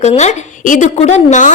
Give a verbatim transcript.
இது கூட நான்